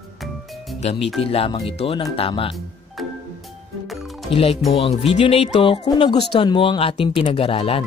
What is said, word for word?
Gamitin lamang ito ng tama. I-like mo ang video na ito kung nagustuhan mo ang ating pinag-aralan.